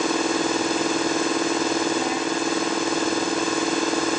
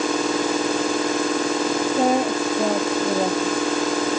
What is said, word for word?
There is the